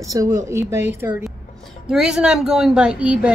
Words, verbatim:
So we'll eBay thirty. The reason I'm going by eBay